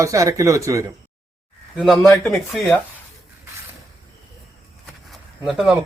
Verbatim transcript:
ആവശ്യം അര കിലോ വെച്ച് വരും. ഇത് നന്നായിട്ട് മിക്സ് ചെയ്യുക. എന്നിട്ട് നമുക്ക്